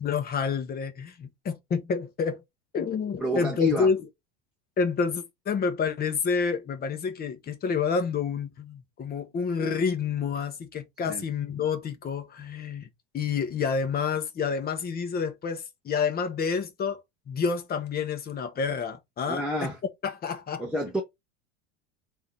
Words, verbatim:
de hojaldre. Provocativa. Entonces, entonces me parece, me parece que, que esto le va dando un, como un ritmo, así que es casi Sí. hipnótico. Y, y además, y además, y dice después, y además de esto, Dios también es una perra. ¿Ah? Ah, o sea, to-